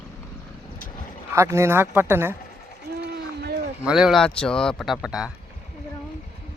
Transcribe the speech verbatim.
ಹಾಕಿ ನೀನು ಹಾಕಿ ಪಟ್ಟನೆ ಮಳೆ ಒಳ ಹಚ್ಚು ಪಟ ಪಟ